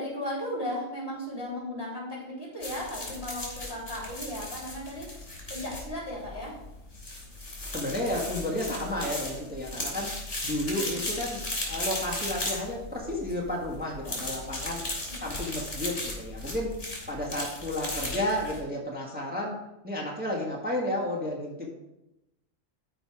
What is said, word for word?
Dari keluarga udah memang sudah menggunakan teknik itu ya, Kak. Cuma waktu kakak ini ya, apa namanya tadi, pencak silat ya Kak ya? Sebenarnya ya sumbernya sama ya dari situ ya, karena kan dulu itu kan lokasi latihannya persis di depan rumah gitu, ada lapangan samping masjid gitu ya. Mungkin pada saat pulang kerja gitu dia penasaran, nih anaknya lagi ngapain ya, oh dia ngintip